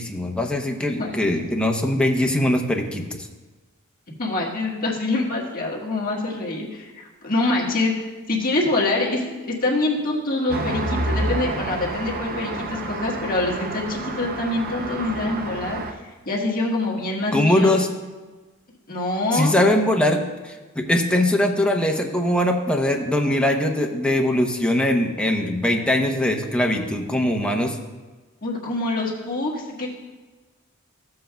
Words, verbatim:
Bellísimos. Vas a decir que, que, que no son bellísimos los periquitos. No manches, estás bien vaciado, ¿cómo me haces reír? No manches, si quieres volar, es- están bien tontos los periquitos. Depende, bueno, depende cuál periquito escojas, pero los que están chiquitos están bien tontos, ni saben volar. Ya se hicieron como bien ¿Cómo mansitos. los, si No, saben volar, está en su naturaleza, cómo van a perder dos mil años de, de evolución en, en veinte años de esclavitud como humanos? pues como los pugs, que